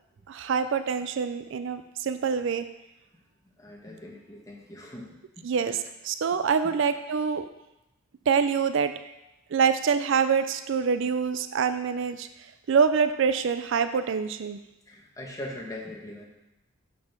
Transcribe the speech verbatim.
hypertension in a simple way. Uh, definitely, thank you. Yes, so I would like to tell you that lifestyle habits to reduce and manage low blood pressure, hypertension. Uh, sure, sure, definitely, man.